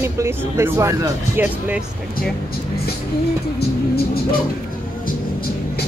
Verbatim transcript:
Please, this one. Yes, please. Thank you.